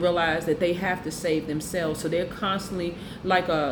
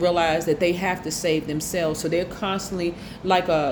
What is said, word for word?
realize that they have to save themselves. So they're constantly like a